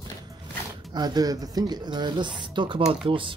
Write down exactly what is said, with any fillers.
Uh, the the thing. Uh, let's talk about those